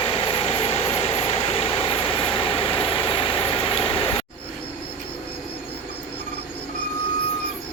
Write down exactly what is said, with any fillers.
(no speech)